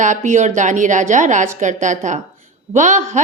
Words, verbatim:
तापी और दानी राजा राज करता था। वह